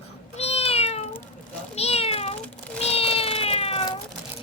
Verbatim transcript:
Meow. Meow. Meow.